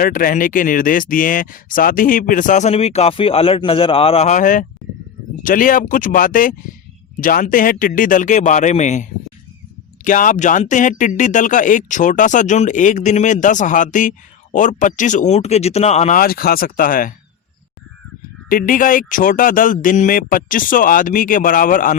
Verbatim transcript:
Alert रहने के निर्देश दिए हैं। साथ ही प्रशासन भी काफ़ी अलर्ट नज़र आ रहा है। चलिए अब कुछ बातें जानते हैं टिड्डी दल के बारे में। क्या आप जानते हैं टिड्डी दल का एक छोटा सा झुंड एक दिन में दस हाथी और पच्चीस ऊंट के जितना अनाज खा सकता है। टिड्डी का एक छोटा दल दिन में पच्चीस सौ आदमी के बराबर